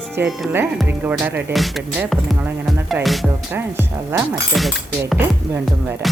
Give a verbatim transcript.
Tasty ആയിട്ടുള്ള drink ഇവിടെ ready ആയിട്ടുണ്ട്. അപ്പോൾ നിങ്ങളിങ്ങനെ ഒന്ന് ട്രൈ ചെയ്ത് നോക്കുക. ഇൻഷാ അല്ലാഹ് മറ്റൊരു റെസിപ്പി ആയിട്ട് വീണ്ടും വരാം.